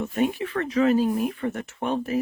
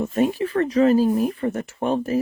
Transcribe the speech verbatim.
Thank you for joining me for the twelve days